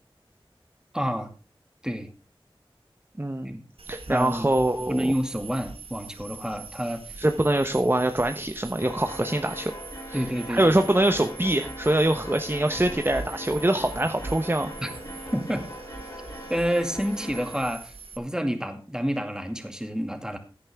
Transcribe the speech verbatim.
啊，对。嗯，然但不能用后手腕，网球的话，它，是不能用手腕，要转体是吗？要靠核心打球。对对对对。还有说不能用手臂，说要用核心，要身体带着打球，我觉得好难，好抽象啊。呃，身体的话，我不知道你打打没打过篮球，其实打打了。